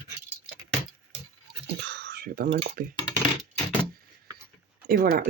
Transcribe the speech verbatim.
Ouf, je vais pas mal couper. Et voilà,